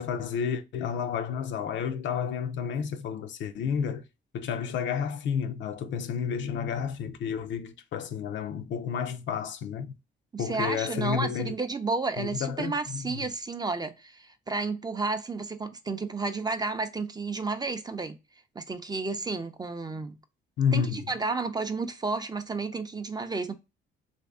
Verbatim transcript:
fazer a lavagem nasal. Aí eu estava vendo também, você falou da seringa, eu tinha visto a garrafinha. Aí eu estou pensando em investir na garrafinha, porque eu vi que, tipo assim, ela é um pouco mais fácil, né? Você Porque a acha? seringa Não, a seringa é depende de boa, ela é da super macia, pressão. assim, olha. Pra empurrar, assim, você, con- você tem que empurrar devagar, mas tem que ir de uma vez também. Mas tem que ir, assim, com. Tem que ir Uhum. devagar, mas não pode ir muito forte, mas também tem que ir de uma vez.